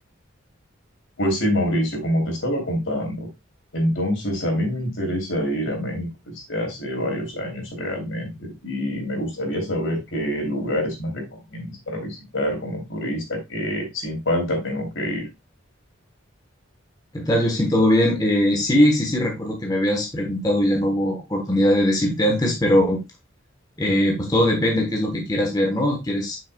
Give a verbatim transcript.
Pues sí, Mauricio, como te estaba contando, entonces a mí me interesa ir a México desde hace varios años realmente y me gustaría saber qué lugares me recomiendas para visitar como turista que sin falta tengo que ir. ¿Qué tal, Justin? ¿Todo bien? Eh, sí, sí, sí, recuerdo que me habías preguntado, ya no hubo oportunidad de decirte antes, pero eh, pues todo depende de qué es lo que quieras ver, ¿no? ¿Quieres